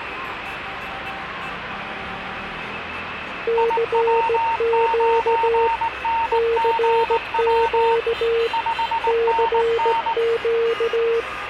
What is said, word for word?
(no speech)